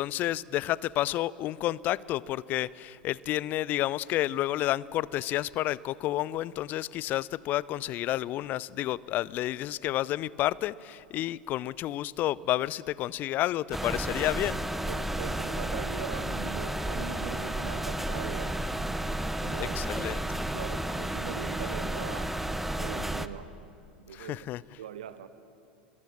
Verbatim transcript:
Entonces, déjate paso un contacto, porque él tiene, digamos que luego le dan cortesías para el Coco Bongo, entonces quizás te pueda conseguir algunas. Digo, le dices que vas de mi parte y con mucho gusto va a ver si te consigue algo, ¿te parecería bien? Excelente.